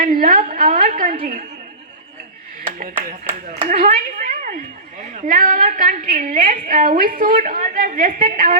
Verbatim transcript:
and love our country. Love our country. Let's uh, we should always respect our